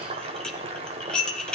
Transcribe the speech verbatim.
(no speech)